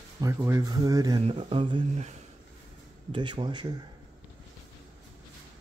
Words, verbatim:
Microwave hood and oven, dishwasher.